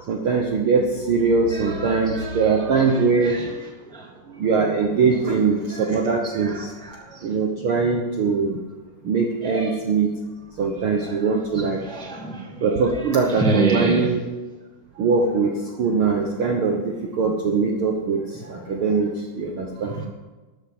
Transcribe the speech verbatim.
Sometimes you get serious. Sometimes there are times where you are engaged in some other things, you know, trying to make ends meet. Sometimes you want to like, but for people that are combining work with school now, it's kind of difficult to meet up with academics, you understand?